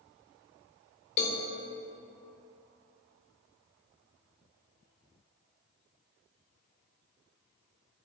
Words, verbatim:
(no speech)